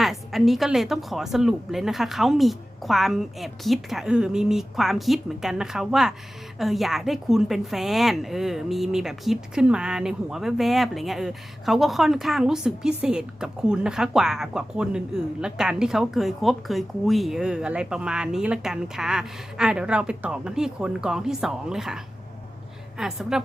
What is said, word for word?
อันนี้ก็เลยต้องขอสรุปเลยนะคะเขามีความแอบคิดค่ะเออมีมีความคิดเหมือนกันนะคะว่าเอออยากได้คุณเป็นแฟนเออมีมีแบบคิดขึ้นมาในหัวแวบๆอะไรเงี้ยเออเขาก็ค่อนข้างรู้สึกพิเศษกับคุณนะคะกว่ากว่าคนอื่นๆละกันที่เขาเคยคบเคยคุยเอออะไรประมาณนี้ละกันค่ะอ่ะเดี๋ยวเราไปต่อกันที่คนกองที่สองเลยค่ะอ่ะสำหรับ